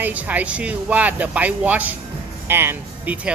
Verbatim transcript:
ให้ใช้ชื่อว่า The Bike Watch and Detail